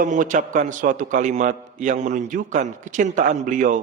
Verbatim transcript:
mengucapkan suatu kalimat yang menunjukkan kecintaan beliau